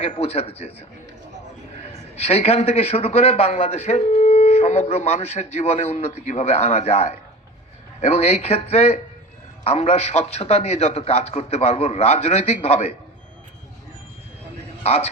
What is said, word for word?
পৌঁছাতে চেয়েছেন। সেইখান থেকে শুরু করে বাংলাদেশের সমগ্র মানুষের জীবনে উন্নতি কিভাবে আনা যায়, এবং এই ক্ষেত্রে আমরা স্বচ্ছতা নিয়ে যত কাজ করতে পারবো রাজনৈতিকভাবে, আজ